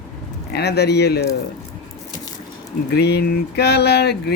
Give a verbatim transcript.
another yellow, green color, green